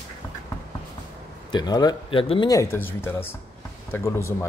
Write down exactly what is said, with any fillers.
Ty, no ale jakby mniej te drzwi teraz tego luzu mają.